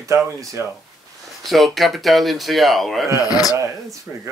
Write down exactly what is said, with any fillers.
Capital Inicial. So Capital Inicial, right? Yeah, all right. That's pretty good.